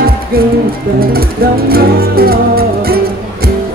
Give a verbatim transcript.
Don't know.